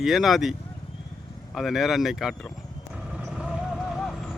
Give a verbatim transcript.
ஏனாதி அதை நேராக இன்னைக்கு காட்டுறோம்.